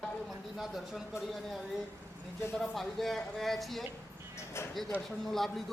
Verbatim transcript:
આપણે મંદિરના દર્શન કરી અને હવે નીચે તરફ આવી રહ્યા છીએ, જે દર્શનનો લાભ લીધો